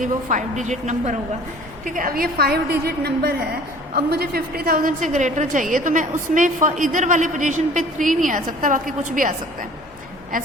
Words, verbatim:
वो five digit number होगा, ठीक है। अब ये फाइव डिजिट नंबर है, अब मुझे फिफ्टी थाउजेंड से ग्रेटर चाहिए, तो मैं उसमें इधर वाली पोजीशन पे थ्री नहीं आ सकता, बाकी कुछ भी आ सकता है।